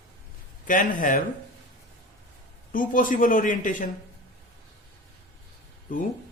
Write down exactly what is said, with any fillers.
can have two possible orientation. Two